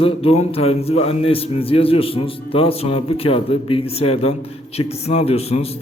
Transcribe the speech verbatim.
doğum tarihinizi ve anne isminizi yazıyorsunuz. Daha sonra bu kağıdı bilgisayardan çıktısını alıyorsunuz.